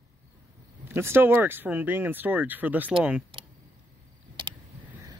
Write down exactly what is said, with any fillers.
It still works from being in storage for this long.